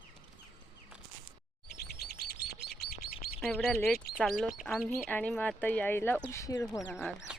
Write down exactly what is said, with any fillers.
एवढ्या लेट चाललोत आम्ही आणि मग आता यायला उशीर होणार.